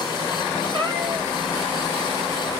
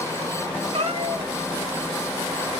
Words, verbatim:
(no speech)